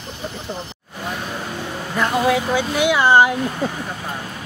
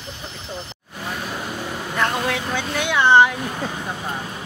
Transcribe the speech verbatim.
Nakawet-wet na yan.